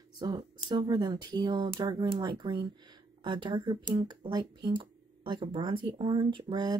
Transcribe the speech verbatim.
So silver, then teal, dark green, light green, a darker pink, light pink, like a bronzy orange, red,